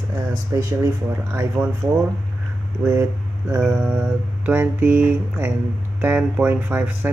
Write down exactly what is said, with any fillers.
uh, especially for iPhone four with uh, twenty and ten point five centimeters